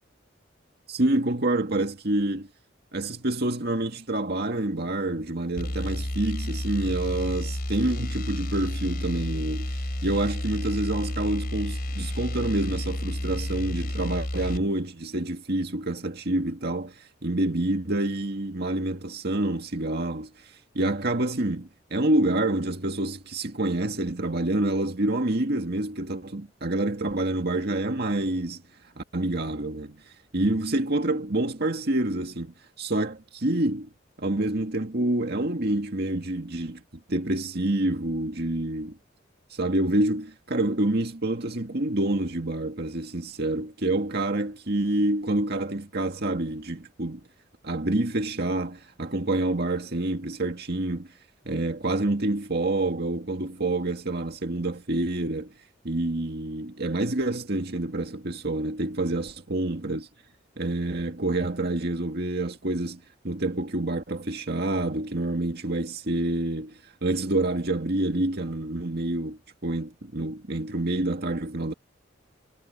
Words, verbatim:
Sim, concordo. Parece que essas pessoas que normalmente trabalham em bar de maneira até mais fixa, assim, elas têm um tipo de perfil também. E eu acho que muitas vezes elas acabam descon- descontando mesmo essa frustração de trabalhar à noite, de ser difícil, cansativo e tal, em bebida e má alimentação, cigarros. E acaba assim, é um lugar onde as pessoas que se conhecem ali trabalhando, elas viram amigas mesmo, porque tá tudo, a galera que trabalha no bar já é mais amigável, né? E você encontra bons parceiros, assim. Só que, ao mesmo tempo, é um ambiente meio de, de tipo, depressivo, de, sabe? Eu vejo, cara, eu, eu me espanto, assim, com donos de bar, para ser sincero, porque é o cara que, quando o cara tem que ficar, sabe, de, tipo, abrir e fechar, acompanhar o bar sempre certinho, é, quase não tem folga, ou quando folga, é, sei lá, na segunda-feira, e é mais desgastante ainda para essa pessoa, né? Ter que fazer as compras, é, correr atrás de resolver as coisas no tempo que o bar tá fechado, que normalmente vai ser antes do horário de abrir ali, que é no no meio, tipo, en- no- entre o meio da tarde e o final